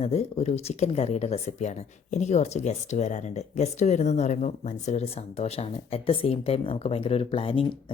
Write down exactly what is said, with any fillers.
അത് ഒരു ചിക്കൻ കറിയുടെ റെസിപ്പിയാണ്. എനിക്ക് കുറച്ച് ഗസ്റ്റ് വരാനുണ്ട്. ഗസ്റ്റ് വരുന്നതെന്ന് പറയുമ്പോൾ മനസ്സിലൊരു സന്തോഷമാണ്. അറ്റ് ദ സെയിം ടൈം നമുക്ക് ഭയങ്കര ഒരു പ്ലാനിങ്